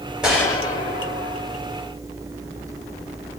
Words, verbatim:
(no speech)